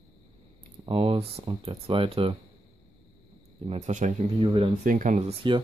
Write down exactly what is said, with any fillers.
aus und der zweite, den man jetzt wahrscheinlich im Video wieder nicht sehen kann, das ist hier.